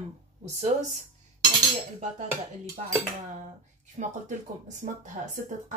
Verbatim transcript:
والصوص. هذه البطاطا اللي بعد ما كيف ما قلت لكم اسمطها ست دقائق